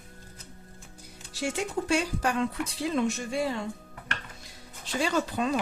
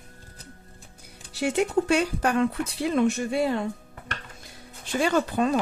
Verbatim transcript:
J'ai été coupée par un coup de fil, donc je vais, euh, je vais reprendre.